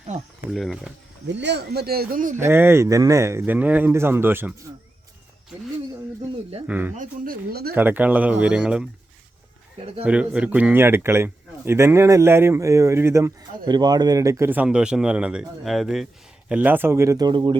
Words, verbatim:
ഉള്ളിൽ നിൽക്കാൻ വലിയ മറ്റേ ഇതൊന്നും ഏയ് ഇതന്നെ ഇതന്നെ അതിന്റെ സന്തോഷം. വലിയ ഇതൊന്നുമില്ല, നമ്മളെ കൊണ്ട് ഉള്ളത് കിടക്കാനുള്ള സൗകര്യങ്ങളും ഒരു ഒരു കുഞ്ഞ് അടുക്കളയും ഇതന്നെയാണ് എല്ലാവരും ഒരുവിധം ഒരുപാട് പേരുടെയൊക്കെ ഒരു സന്തോഷം എന്ന് പറയണത്. അതായത് എല്ലാ സൗകര്യത്തോടു കൂടി